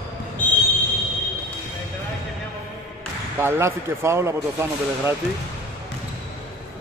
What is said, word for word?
Καλάθι και φάουλ από το Θάνο Πελεγράτη.